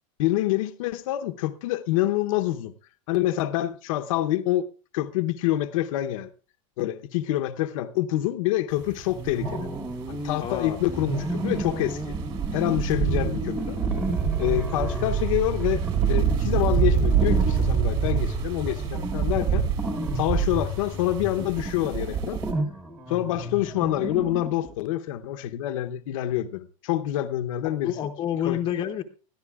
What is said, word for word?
birinin geri gitmesi lazım. Köprü de inanılmaz uzun. Hani mesela ben şu an sallayayım, o köprü bir kilometre falan yani. Böyle iki kilometre falan upuzun. Bir de köprü çok tehlikeli. Hani tahta iple kurulmuş köprü ve çok eski. Her an düşebileceğim bir köprü. Ee, karşı karşıya geliyor ve e, ikisi de vazgeçmiyor. Diyor ki işte samuray ben geçeceğim, o geçeceğim falan derken savaşıyorlar falan. Sonra bir anda düşüyorlar yere falan. Sonra başka düşmanlar geliyor. Bunlar dost oluyor falan. O şekilde ilerliyor bölüm. Çok güzel bölümlerden birisi. O bölümde gelmiyor.